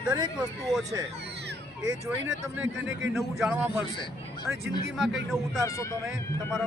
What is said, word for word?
દરેક વસ્તુઓ છે એ જોઈને તમને કંઈ ને કંઈ નવું જાણવા મળશે અને જિંદગીમાં કંઈ નવું ઉતારશો તમે તમારા